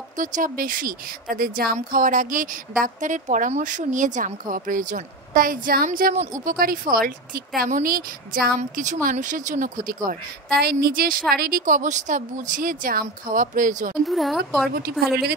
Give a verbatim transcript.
রক্তচাপ বেশি, তাদের জাম খাওয়ার আগে ডাক্তারের পরামর্শ নিয়ে জাম খাওয়া প্রয়োজন। তাই জাম যেমন উপকারী ফল, ঠিক তেমনই জাম কিছু মানুষের জন্য ক্ষতিকর। তাই নিজের শারীরিক অবস্থা বুঝে জাম খাওয়া প্রয়োজন। বন্ধুরা, পর্বটি ভালো লেগে